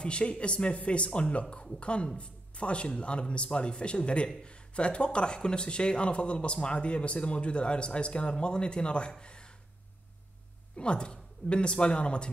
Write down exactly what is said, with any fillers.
في شيء اسمه فيس انلوك، وكان فاشل انا بالنسبه لي، فشل ذريع. فاتوقع راح يكون نفس الشيء. انا افضل بصمه عاديه، بس اذا موجوده الايرس اي سكانر ما ظنيت هنا راح، ما ادري، بالنسبه لي انا ما تهمني.